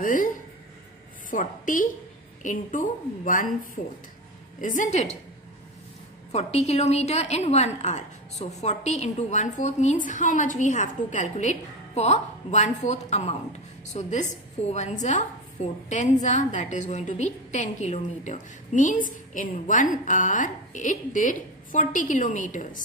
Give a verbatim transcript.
forty into one fourth, isn't it? forty kilometer in one hour. So forty into one fourth means how much we have to calculate for one fourth amount. So this four ones are four tens are, that is going to be ten kilometer. Means in one hour it did forty kilometers.